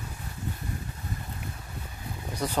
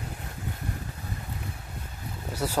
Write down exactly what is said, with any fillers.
Questa